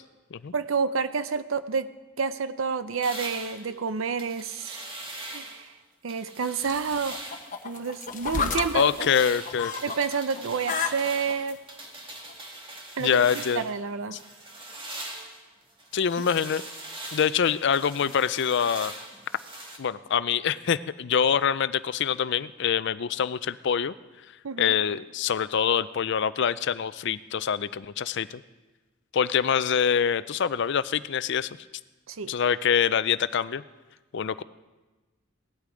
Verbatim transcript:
Ujú. Porque buscar qué hacer, to- de, qué hacer todos los días de, de comer es, es cansado. Entonces, bu- siempre Ok, ok, estoy ok. pensando qué voy a hacer. Lo que Ya hiciste, entiendo. la verdad. Sí, yo me imaginé. De hecho, algo muy parecido a, bueno, a mí, yo realmente cocino también. Eh, me gusta mucho el pollo, Ujú. eh, sobre todo el pollo a la plancha, no frito, o sea, de que mucho aceite. Por temas de, tú sabes, la vida fitness y eso. Tú Sí. sabes que la dieta cambia. Uno